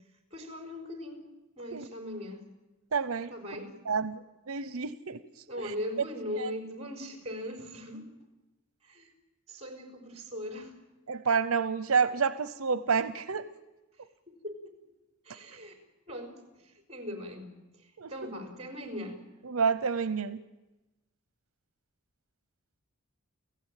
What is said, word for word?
Depois chamamos um bocadinho. Não é isso amanhã. Está bem, Está bem? combinado. Beijinhos. Então, olha, boa noite, bom descanso. Sonha com o professor. Epá, não, já, já passou a panca. Pronto, ainda bem. Então vá, até amanhã. Vá, até amanhã.